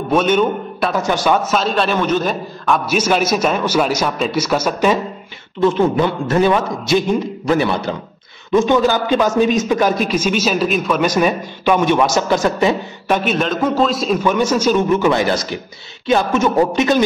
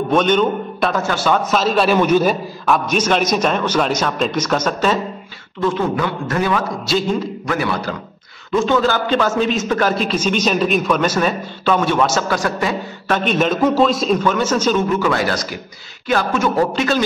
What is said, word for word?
Bolero, Tata चार सौ सात, सारी गाड़ियां मौजूद है। आप जिस गाड़ी से चाहें उस गाड़ी से आप प्रैक्टिस कर सकते हैं। तो दोस्तों धन्यवाद, जय हिंद, वंदे मातरम। दोस्तों अगर आपके पास में भी इस प्रकार की किसी भी सेंटर की इंफॉर्मेशन है तो आप मुझे व्हाट्सएप कर सकते हैं, ताकि लड़कों को इस इंफॉर्मेशन से रूबरू करवाया जा सके कि आपको जो ऑप्टिकल